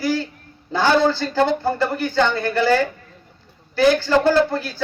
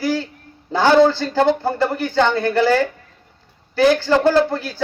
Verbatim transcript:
की नारोल सिंह थबक फंगदबगी चांग हेंगले टैक्स लौखलपगी